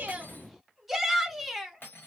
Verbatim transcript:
you. Get out here.